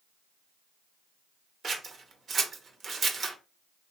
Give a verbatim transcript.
(no speech)